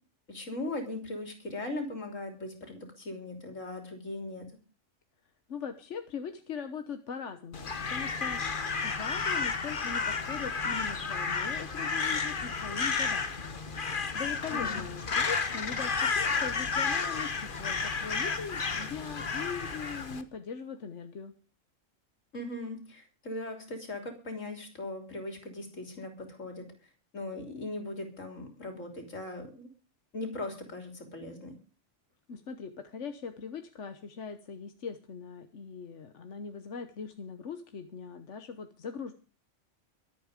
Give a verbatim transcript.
Почему одни привычки реально помогают быть продуктивнее, тогда а другие нет? Ну, вообще, привычки работают по-разному, потому что важно, насколько они подходят именно твоему образу жизни и твоим задачам. Долговременные привычки не цепляться, если они чувствуют твой ритм дня и не поддерживают энергию. Мгм. Тогда, кстати, а как понять, что привычка действительно подходит, ну и не будет там работать, а не просто кажется полезной? Ну, смотри, подходящая привычка ощущается естественно, и она не вызывает лишней нагрузки дня, даже вот в загруженном